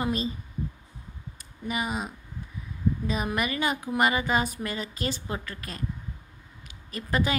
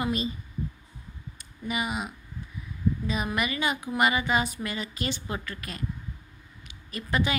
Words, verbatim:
Mommy, நான் இந்த மெரினா குமாரதாஸ் மேலே கேஸ் போட்டிருக்கேன். இப்போ தான்